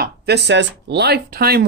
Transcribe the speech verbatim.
This says lifetime